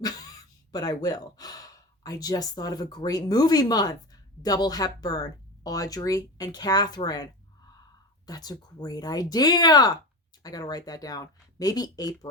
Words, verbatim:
but I will. I just thought of a great movie month. Double Hepburn, Audrey and Catherine. That's a great idea. I got to write that down. Maybe April.